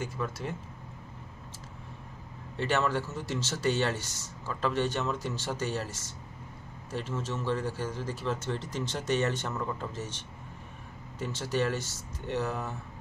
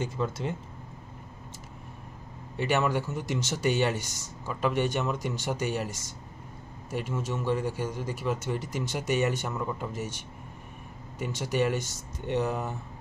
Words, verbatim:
देखिपे ये आम देखो तीन सौ तेयालीस कट अफ जाइए तीन सौ तेयालीस तो ये मुझे जूम कर देखिए देखिपे ये तीन सौ तेयालीस आम कट अफ जाइए तीन सौ तेयालीस